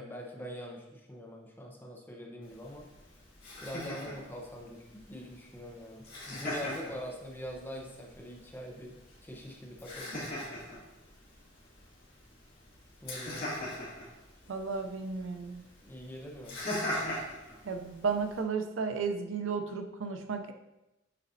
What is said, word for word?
Belki ben yanlış düşünüyorum hani şu an sana söylediğim gibi ama biraz daha mı kalsam diye düşünüyorum yani. Bizim yazlık var aslında, bir yaz daha gitsem şöyle iki ay bir keşiş gibi takılsam. Ne diyorsun? Vallahi bilmiyorum. İyi gelir mi? Ya bana kalırsa Ezgi ile oturup konuşmak